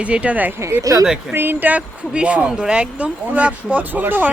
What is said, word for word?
যেটা দেখেন এই প্রিন্টটা খুবই সুন্দর, একদম পুরো পছন্দ